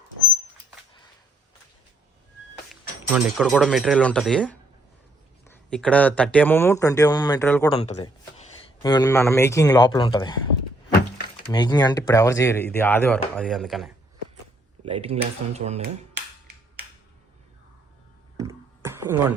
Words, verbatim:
చూడండి ఇక్కడ కూడా మెటీరియల్ ఉంటుంది. ఇక్కడ thirty MM twenty MM material కూడా ఉంటుంది. మన మేకింగ్ లోపల ఉంటుంది. మేకింగ్ అంటే ఇప్పుడు ఎవరు చేయరు, ఇది ఆదివారం అది అందుకనే లైటింగ్ వేస్తాను చూడండి. ఇంకోండి